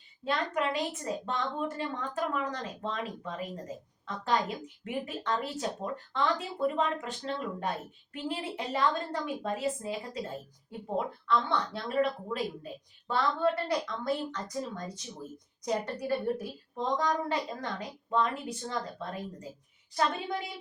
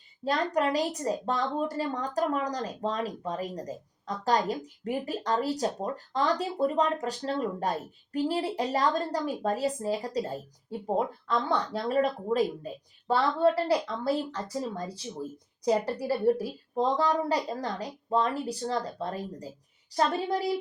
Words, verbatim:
ഞാൻ പ്രണയിച്ചത് ബാബുവേട്ടനെ മാത്രമാണെന്നാണ് വാണി പറയുന്നത്. അക്കാര്യം വീട്ടിൽ അറിയിച്ചപ്പോൾ ആദ്യം ഒരുപാട് പ്രശ്നങ്ങൾ ഉണ്ടായി. പിന്നീട് എല്ലാവരും തമ്മിൽ വലിയ സ്നേഹത്തിലായി. ഇപ്പോൾ അമ്മ ഞങ്ങളുടെ കൂടെയുണ്ട്. ബാബുവേട്ടന്റെ അമ്മയും അച്ഛനും മരിച്ചുപോയി. ചേട്ടത്തിയുടെ വീട്ടിൽ പോകാറുണ്ട് എന്നാണ് വാണി വിശ്വനാഥ് പറയുന്നത്. ശബരിമലയിൽ